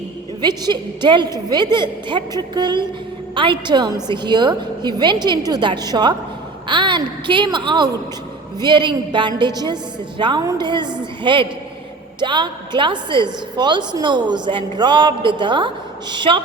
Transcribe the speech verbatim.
which dealt with theatrical items. Here he went into that shop and came out wearing bandages round his head, dark glasses, false nose, and robbed the